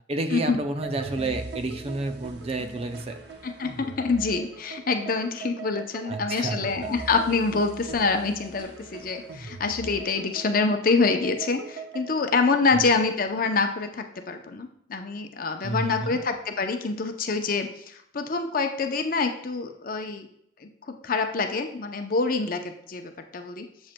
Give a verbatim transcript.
এটা কি আমরা মনে হয় যে আসলে অ্যাডিকশন এর পর্যায়ে চলে গেছে? জি, একদমই ঠিক বলেছেন। আমি আচ্ছা। আসলে আপনি বলতেছেন আর আমি চিন্তা করতেছি যে আসলে এটা অ্যাডিকশন এর মতই হয়ে গিয়েছে। কিন্তু এমন না যে হুম। আমি ব্যবহার না করে থাকতে পারব না। আমি আ হুম, ব্যবহার হুম, না হুম। করে থাকতে পারি। কিন্তু হচ্ছে ওই যে প্রথম কয়েকটা দিন না একটু ওই খুব খারাপ লাগে। মানে বোরিং লাগে যে ব্যাপারটা বলি।